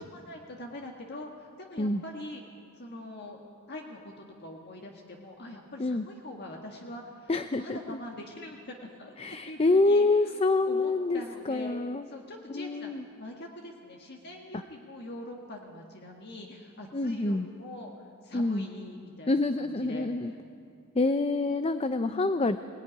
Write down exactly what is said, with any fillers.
まないとダメだけど、でもやっうん。ぱり、その、タイのこととか思い出しても、あ、やっぱりうん。寒い方が私はまだ我慢できるんだなっていうえ風にえ、そう思ったなんですか。ので、うそう、ちょっと千秋さん、ん。真逆ですね。自然あ、よりもヨーロッパの街並み、暑いようんうん。りもうん。寒いみたいな感じで。ええ、なんかでもハンガ